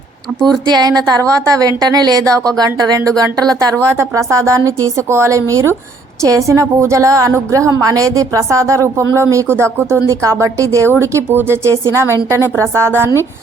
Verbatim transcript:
పూర్తి అయిన తర్వాత వెంటనే లేదా ఒక గంట రెండు గంటల తర్వాత ప్రసాదాన్ని తీసుకోవాలి. మీరు చేసిన పూజల అనుగ్రహం అనేది ప్రసాద రూపంలో మీకు దక్కుతుంది. కాబట్టి దేవుడికి పూజ చేసిన వెంటనే ప్రసాదాన్ని